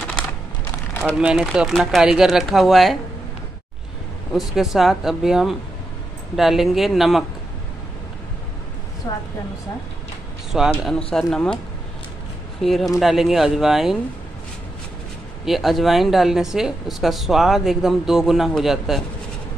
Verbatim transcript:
और मैंने तो अपना कारीगर रखा हुआ है। उसके साथ अभी हम डालेंगे नमक, स्वाद के अनुसार स्वाद अनुसार नमक। फिर हम डालेंगे अजवाइन। ये अजवाइन डालने से उसका स्वाद एकदम दो गुना हो जाता है।